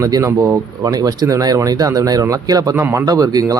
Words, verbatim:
மதியம் நம்ம வணி ஃபஸ்ட்டு இந்த விநாயகர் வணங்கிட்டு அந்த விநாயகர் வரலாம். கீழே பார்த்தீங்கன்னா மண்டபம் இருக்குது. இங்கெல்லாம்